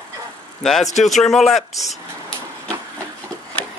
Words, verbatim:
Let's do three more laps.